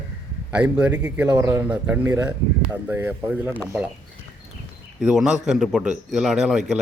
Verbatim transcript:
ஐம்பது அடிக்கு கீழே வர்ற தண்ணீரை அந்த பகுதியில் நம்பலாம். இது ஒன்றாவது ஸ்கேன் ரிப்போர்ட்டு, இதெல்லாம் அடையாளம் வைக்கல.